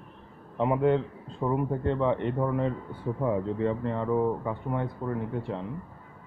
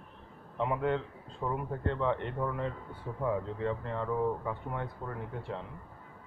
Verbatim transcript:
আমাদের শোরুম থেকে বা এই ধরনের সোফা যদি আপনি আরও কাস্টমাইজ করে নিতে চান